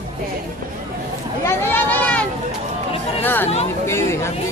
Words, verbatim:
Ayan, ayan, ayan! Ayan, hindi ko kayo eh.